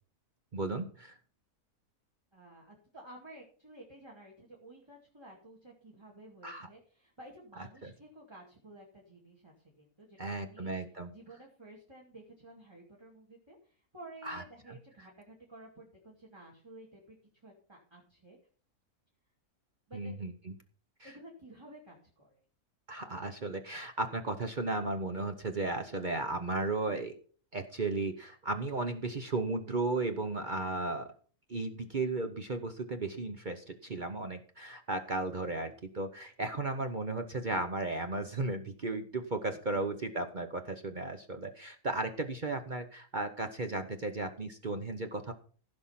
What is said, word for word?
বলুন। আ আচ্ছা তো আমার অ্যাকচুয়ালি এটাই জানার ইচ্ছা যে ওই গাছগুলো এত উঁচা কিভাবে আহা! হয়েছে? বা এই যে মানুষ আচ্ছা, আচ্ছা। খেকো গাছ বলে একটা জিনিস আছে কিন্তু যেটা আমি একদম, একদম। জীবনে ফার্স্ট টাইম দেখেছিলাম 'হ্যারি পটার' মুভিতে। পরে দেখা আচ্ছা। গেছে ঘাটাঘাটি করার পর দেখলাম যে না আসলে এই টাইপের কিছু একটা আছে। হুম, মানে হুম, হুম। এগুলা কিভাবে কাজ করে? আ আসলে আপনার কথা শুনে আমার মনে হচ্ছে যে আসলে আমারও এ অ্যাকচুয়ালি আমি অনেক বেশি সমুদ্র এবং আ এই দিকের বিষয়বস্তুতে বেশি ইন্টারেস্টেড ছিলাম অনেক আ কাল ধরে আরকি। তো এখন আমার মনে হচ্ছে যে আমার অ্যামাজনের দিকেও একটু ফোকাস করা উচিত আপনার কথা শুনে আসলে। তো আরেকটা বিষয় আপনার আ কাছে জানতে চাই যে আপনি স্টোনহেঞ্জ এর কথা